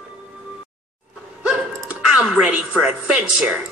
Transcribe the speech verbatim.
I'm ready for adventure.